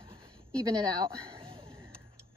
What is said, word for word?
even it out.